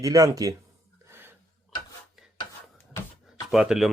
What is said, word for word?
ділянки шпателем